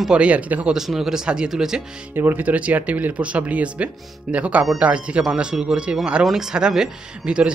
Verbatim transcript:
পরেই আর কি দেখো কত সুন্দর করে সাজিয়ে তুলেছে। এরপর ভিতরে চেয়ার টেবিল এরপর সব নিয়ে আসবে। দেখো কাপড়টা আজ থেকে বাঁধা শুরু করেছে এবং আরও অনেক সাজাবে ভিতরে।